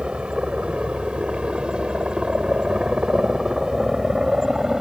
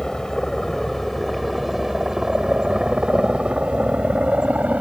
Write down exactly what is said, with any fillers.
(no speech)